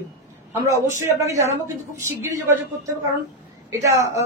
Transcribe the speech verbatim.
আমরা অবশ্যই আপনাকে জানাবো, কিন্তু খুব শিগগিরই যোগাযোগ করতে হবে, কারণ এটা